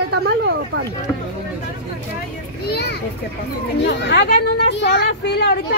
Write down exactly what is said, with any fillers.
¿Tamal o pan? Es que hagan una sola fila ahorita.